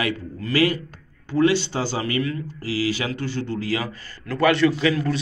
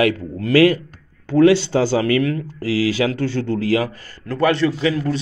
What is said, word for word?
Mais pour l'instant, amis, et j'aime toujours d'oublier, nous pas jouer graine bourse.